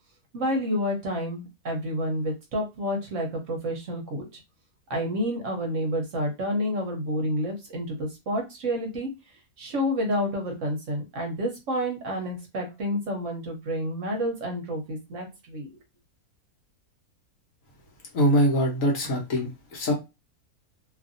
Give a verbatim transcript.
while you are time everyone with stopwatch like a professional coach. I mean, our neighbors are turning our boring lives into the sports reality show without our consent. At this point, I'm expecting someone to bring medals and trophies next week. Oh my god, that's nothing. If, sup-